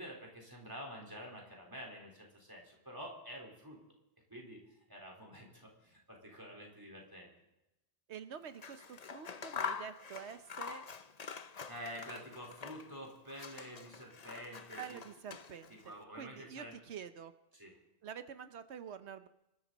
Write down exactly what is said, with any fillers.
perché sembrava mangiare una caramella in un certo senso, però era un frutto e quindi era un momento particolarmente divertente. E il nome di questo frutto mi hai detto essere? Eh, tipo frutto pelle di serpente. Pelle di serpente. Tipo, Quindi io ti chiedo, sì. l'avete mangiata ai Warner